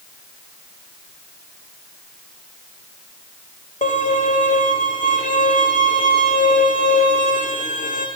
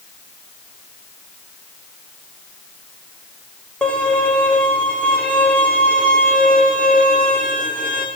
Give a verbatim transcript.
(no speech)